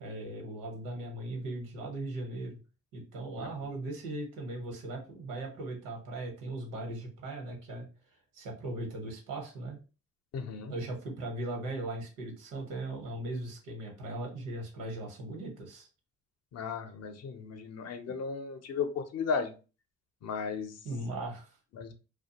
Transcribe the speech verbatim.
É, o lado da minha mãe veio de lá do Rio de Janeiro. Então lá rola desse jeito também. Você vai, vai aproveitar a praia, tem os bares de praia, né? Que é, se aproveita do espaço, né? Uhum. Eu já fui para Vila Velha, lá em Espírito Santo, é, é o mesmo esquema. A praia de, as praias de lá são bonitas. Ah, imagino, imagino. Ainda não tive a oportunidade, mas, Mas, mas